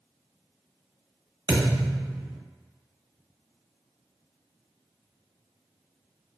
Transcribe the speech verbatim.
(no speech)